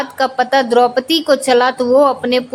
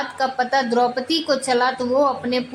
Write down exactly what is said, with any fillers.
का पता द्रौपदी को चला तो वो अपने